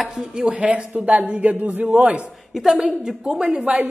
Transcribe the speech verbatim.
aqui e o resto da Liga dos Vilões. E também de como ele vai